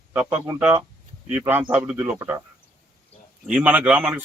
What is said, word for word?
తప్పకుండా ఈ ప్రాంత అభివృద్ధి లోపట ఈ మన గ్రామానికి